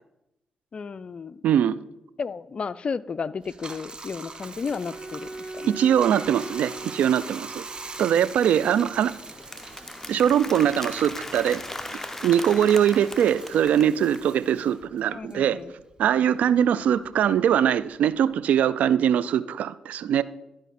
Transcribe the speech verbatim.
うーん。うん。でも、まあ、スープが出てくるような感じにはなってるんですかね。一応なってますね。一応なってます。ただやっぱり、あの、あの、小籠包の中のスープってあれ、煮こごりを入れて、それが熱で溶けてスープになるんうんうんうん。で、ああいう感じのスープ感ではないですね。ちょっと違う感じのスープ感ですね。